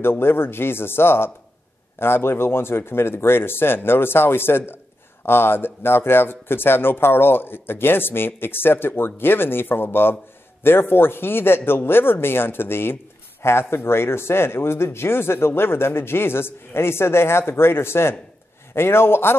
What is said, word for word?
delivered Jesus up, and I believe are the ones who had committed the greater sin. Notice how he said, uh, thou could have, couldst have no power at all against me, except it were given thee from above. Therefore he that delivered me unto thee hath the greater sin. It was the Jews that delivered them to Jesus, and he said they hath the greater sin. And you know, I don't